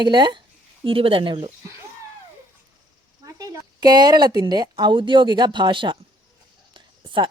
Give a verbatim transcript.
ിൽ ഇരുപതെണ്ണേ ഉള്ളൂ. കേരളത്തിൻ്റെ ഔദ്യോഗിക ഭാഷ